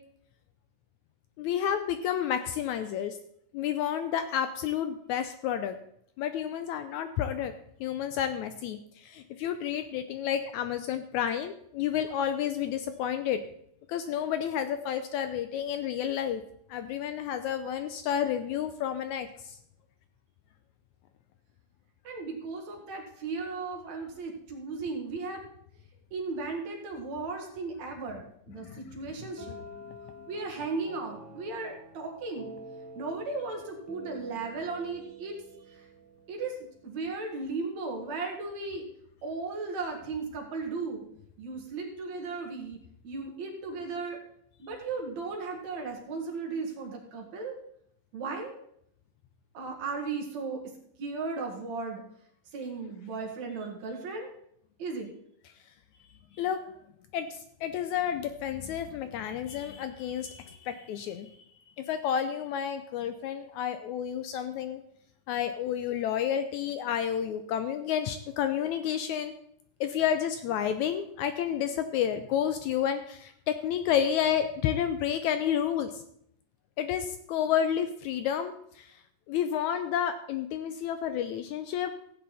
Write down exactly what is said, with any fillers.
We have become maximizers. We want the absolute best product. But humans are not product. Humans are messy. If you treat dating like Amazon Prime, you will always be disappointed because nobody has a five star rating in real life. Everyone has a one star review from an ex. And because of that fear of, I would say, choosing, we have invented the worst thing ever, the situationship. We are hanging out, we are talking. Nobody wants to put a level on it. It's it is weird limbo. Where do we all the things couple do? You sleep together, we you eat together, but you don't have the responsibilities for the couple. Why? Uh, are we so scared of word saying boyfriend or girlfriend? Is it? Look, it's it is a defensive mechanism against expectation. If I call you my girlfriend, I owe you something. I owe you loyalty. I owe you communication. Communication. If you are just vibing, I can disappear, ghost you, and technically, I didn't break any rules. It is cowardly freedom. We want the intimacy of a relationship,